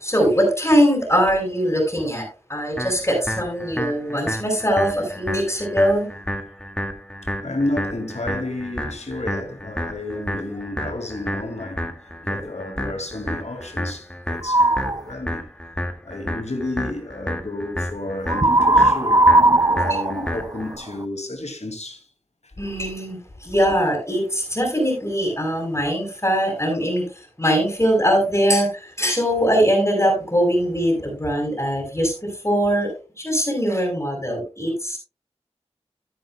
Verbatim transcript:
So, what kind are you looking at? I just got some new ones myself a few weeks ago. I'm not entirely sure yet. I have been browsing online, but uh, there are so many options. It's overwhelming. I usually uh, go for a neutral shoe, but I am open to suggestions. Mm, yeah, it's definitely a minefield. I mean, minefield out there. So I ended up going with a brand I've used before, just a newer model. It's